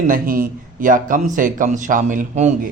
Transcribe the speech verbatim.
नहीं या कम से कम शामिल होंगे।